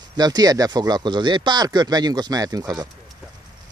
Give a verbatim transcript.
De a tiéddel foglalkozol. Egy pár kört megyünk, azt mehetünk haza.